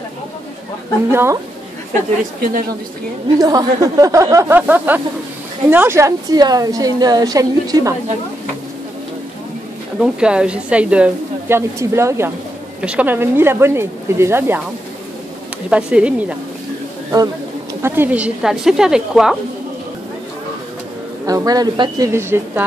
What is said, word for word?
Non. Faites de l'espionnage industriel? Non. Non, j'ai un petit, euh, j'ai une euh, chaîne YouTube. Donc euh, j'essaye de faire des petits vlogs. J'ai quand même mille abonnés, c'est déjà bien. Hein. J'ai passé les mille. Euh, pâté végétal, c'est fait avec quoi? Alors voilà le pâté végétal.